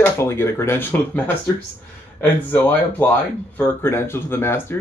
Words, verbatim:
definitely get a credential to the Masters. And so I applied for a credential to the Masters.